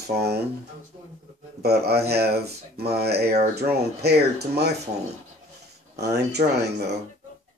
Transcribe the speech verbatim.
phone, but I have my A R drone paired to my phone. I'm trying though.